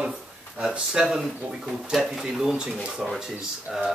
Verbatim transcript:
Uh, seven what we call deputy launching authorities uh,